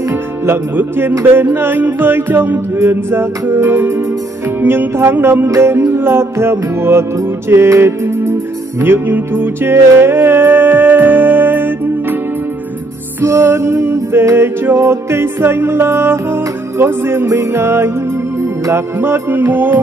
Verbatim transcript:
lặng bước trên bên anh với trong thuyền ra khơi. Nhưng tháng năm đến là theo mùa thu chết, những thu chết. Xuân về cho cây xanh lá, có riêng mình anh lạc mất muôn